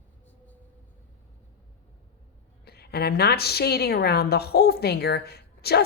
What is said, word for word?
And I'm not shading around the whole finger, just